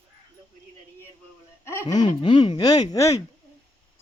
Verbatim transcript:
ம் ம் ஏய் ஏய்